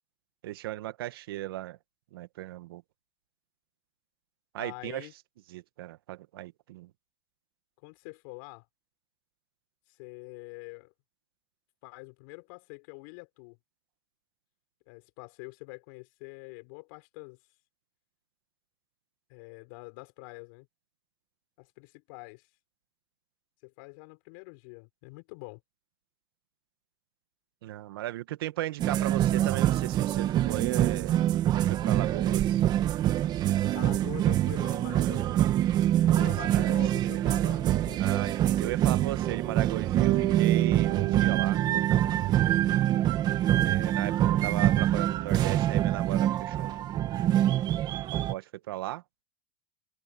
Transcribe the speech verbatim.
Eles chamam de macaxeira lá, lá em Pernambuco. Aipim eu acho Aí, esquisito, cara. Fala aipim. quando você for lá, você faz o primeiro passeio, que é o Ilhatu. Esse passeio você vai conhecer boa parte das, é, da- das praias, né? As principais. Você faz já no primeiro dia. É muito bom. Não, maravilha. O que eu tenho pra indicar pra você também, não sei se você foi, é... foi pra Lagoa. Ah, eu, eu ia falar pra você de Maragogi, eu fiquei um dia lá. É, na época eu tava trabalhando no Nordeste, aí minha namorada fechou um pacote, foi pra lá.